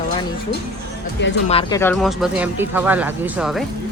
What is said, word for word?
જવાની છું અત્યારે જો માર્કેટ ઓલમોસ્ટ બધું એમ્પ્ટી થવા લાગ્યું છે હવે.